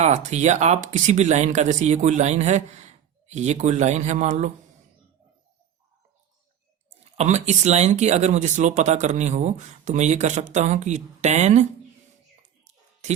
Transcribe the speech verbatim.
साथ, या आप किसी भी लाइन का, जैसे ये कोई लाइन है, ये कोई लाइन है मान लो, अब मैं इस लाइन की अगर मुझे स्लोप पता करनी हो तो मैं ये कर सकता हूं कि टेन